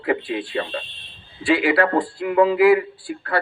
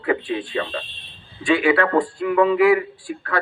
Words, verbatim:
পদক্ষেপ চেয়েছি আমরা যে এটা পশ্চিমবঙ্গের শিক্ষা